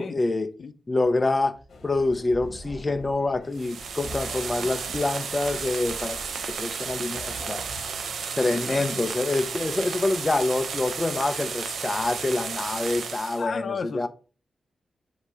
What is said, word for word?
eh, logra producir oxígeno y transformar las plantas eh, para que produzcan alimentos. Tremendo. Eso, eso fue lo, ya, lo, lo otro demás, el rescate, la nave, tal, bueno, ah, no, eso, eso ya